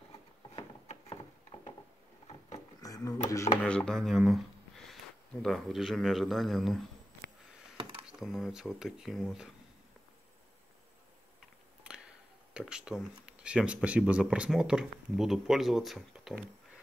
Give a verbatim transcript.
Ну, в режиме ожидания оно, ну да, в режиме ожидания оно становится вот таким вот. Так что всем спасибо за просмотр, буду пользоваться, потом